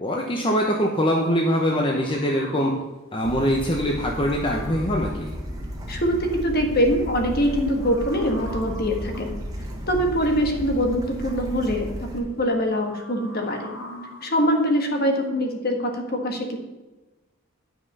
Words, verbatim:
পরে কি সবাই তখন খোলাখুলিভাবে মানে নিজেদের এরকম আ মনের ইচ্ছাগুলি ভাগ করে নিতে আগ্রহী হন নাকি? শুরুতে কিন্তু দেখবেন অনেকেই কিন্তু গোপনে মতামত দিয়ে থাকেন। তবে পরিবেশ কিন্তু বন্ধুত্বপূর্ণ হলে তখন খোলামেলা অংশগ্রহণটা বাড়ে। সম্মান পেলে সবাই তখন নিজেদের কথা প্রকাশে কিন্তু